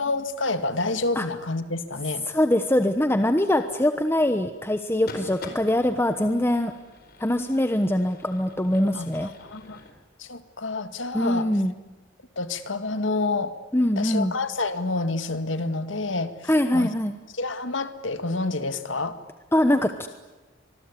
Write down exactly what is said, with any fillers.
を使えば大丈夫な感じですかね。そうですそうです。なんか波が強くない海水浴場とかであれば全然楽しめるんじゃないかなと思いますね。ああ、そっか。じゃうあ、ん。と近場の、うんう私はん。関西の方に住んでるので、はいはまあ、いはい。白浜ってご存知ですか？あ、なんか